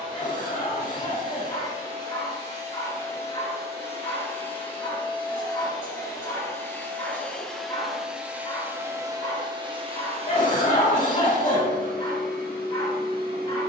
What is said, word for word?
(no speech)